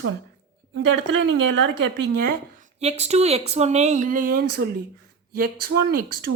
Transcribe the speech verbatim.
One. இந்த இடத்துல நீங்கள் எல்லோரும் கேட்பீங்க எக்ஸ் டூ எக்ஸ் ஒன்னே இல்லையேன்னு சொல்லி. X one X two